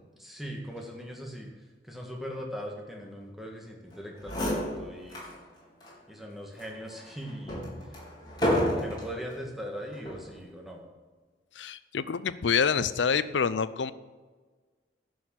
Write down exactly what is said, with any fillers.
Sí, como esos niños así, que son súper dotados, que tienen un coeficiente intelectual y, y son unos genios y que no podrían estar ahí, o sí, o no. Yo creo que pudieran estar ahí, pero no como